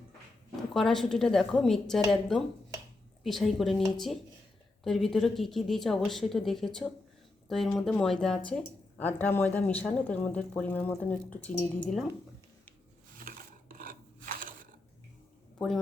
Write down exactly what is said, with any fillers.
কড়াইশুঁটিটা দেখো মিক্সচার একদম পিষাই করে নিয়েছি। তো এর ভিতরে কী কী দিয়েছে অবশ্যই তো দেখেছো। তো এর মধ্যে ময়দা আছে, আটা ময়দা মিশানো। তো এর মধ্যে পরিমাণ মতন একটু চিনি দিয়ে দিলাম,